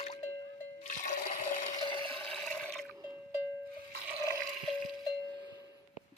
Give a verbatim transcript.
(no speech)